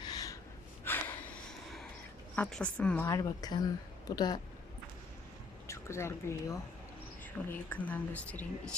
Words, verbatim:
Atlasım var bakın. Bu da çok güzel büyüyor. Şöyle yakından göstereyim.